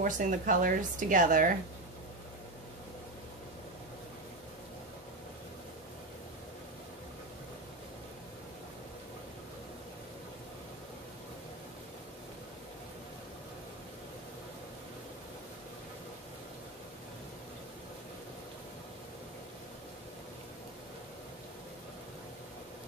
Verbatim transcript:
Forcing the colors together.